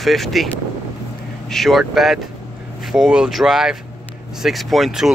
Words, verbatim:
fifty short bed, four-wheel drive, six point two